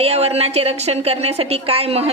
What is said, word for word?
पर्यावरणाचे रक्षण करण्यासाठी काय महत्त्व